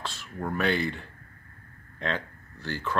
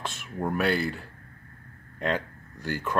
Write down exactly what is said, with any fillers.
were made at the